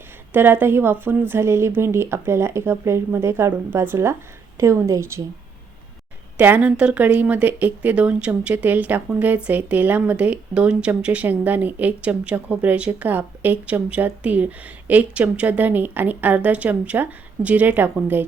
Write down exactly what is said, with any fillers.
तर आता ही वाफवून झालेली भेंडी आपल्याला एका प्लेटमध्ये काढून बाजूला ठेवून द्यायची। त्यानंतर कढईमध्ये एक ते दोन चमचे तेल टाकून घ्यायचे। तेलामध्ये दोन चमचे शेंगदाणे, एक चमचा खोबऱ्याचे काप, एक चमचा तीळ, एक चमचा धणे आणि अर्धा चमचा जिरे टाकून घ्यायचे।